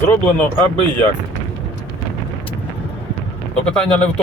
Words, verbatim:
Зроблено аби як. То питання не в тому.